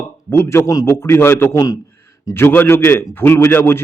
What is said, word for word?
বুধ যখন বক্রী হয় তখন যোগাযোগে ভুল বোঝাবুঝি